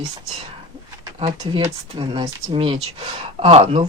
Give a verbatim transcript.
Ответственность, меч. А, ну